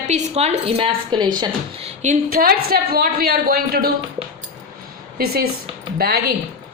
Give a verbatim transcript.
is called emasculation. In third step, what we are going to do? This is bagging.